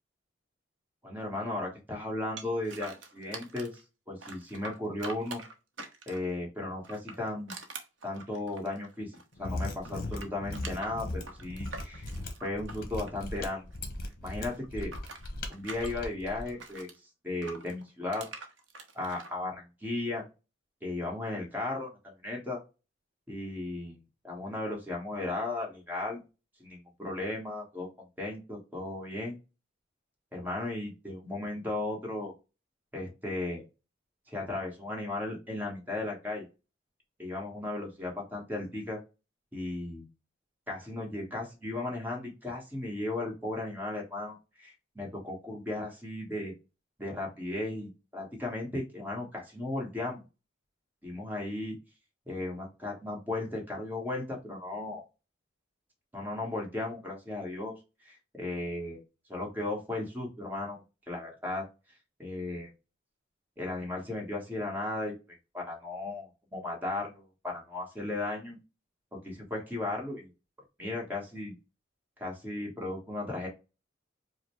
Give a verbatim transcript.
Bueno, hermano, ahora que estás hablando de, de accidentes, pues sí, sí me ocurrió uno, eh, pero no fue así tan, tanto daño físico. O sea, no me pasó absolutamente nada, pero sí fue un susto bastante grande. Imagínate que un día iba de viaje, pues, de, de mi ciudad a, a Barranquilla, e íbamos en el carro, en la camioneta, y a una velocidad moderada, legal, sin ningún problema, todos contentos, todo bien. Hermano, y de un momento a otro, este, se atravesó un animal en la mitad de la calle. E íbamos a una velocidad bastante altica y casi nos lle- casi, yo iba manejando y casi me llevo al pobre animal, hermano. Me tocó curvear así de, de rapidez y prácticamente, hermano, casi nos volteamos. Dimos ahí eh, una, ca- una vuelta, el carro dio vuelta, pero no, no, no nos volteamos, gracias a Dios. Eh, solo quedó fue el susto, hermano, que la verdad, eh, el animal se metió así de la nada y pues para no como matarlo, para no hacerle daño, lo que hice fue esquivarlo y pues mira, casi, casi produjo una tragedia.